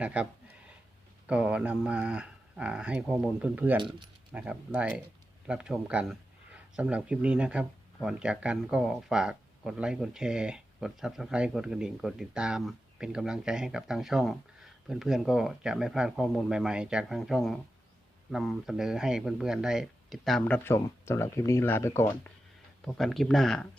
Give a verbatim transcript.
นะครับก็นำมาให้ข้อมูลเพื่อนๆนะครับได้รับชมกันสำหรับคลิปนี้นะครับก่อนจากกันก็ฝากกดไลค์กดแชร์กด ซับสไครบ์ กดกระดิ่งกดติดตามเป็นกำลังใจให้กับทางช่องเพื่อนๆก็จะไม่พลาดข้อมูลใหม่ๆจากทางช่องนำเสนอให้เพื่อนๆได้ติดตามรับชมสำหรับคลิปนี้ลาไปก่อนพบกันคลิปหน้า